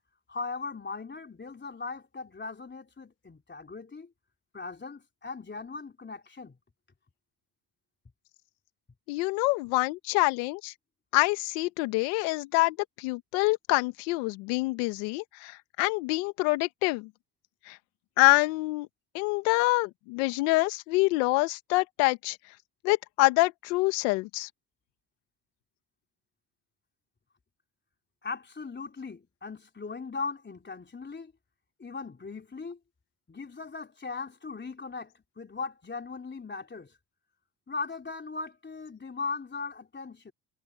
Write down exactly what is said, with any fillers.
However, Miner builds a life that resonates with integrity, presence, and genuine connection. You know, one challenge I see today is that the people confuse being busy and being productive. And in the business, we lost the touch with other true selves. Absolutely, and slowing down intentionally, even briefly, gives us a chance to reconnect with what genuinely matters rather than what uh, demands our attention.